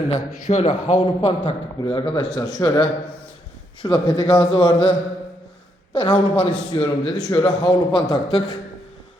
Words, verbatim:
Şöyle havlu pan taktık buraya arkadaşlar. Şöyle şurada petek ağzı vardı. Ben havlu pan istiyorum dedi. Şöyle havlu pan taktık.